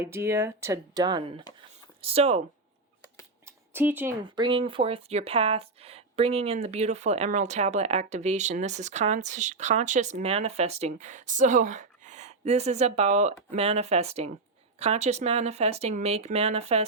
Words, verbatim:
idea to done. So, teaching, bringing forth your path, bringing in the beautiful Emerald Tablet activation. This is con conscious manifesting. So, this is about manifesting. Conscious manifesting, make manifest.